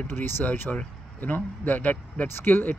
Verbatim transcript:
to research, or you know that that that skill it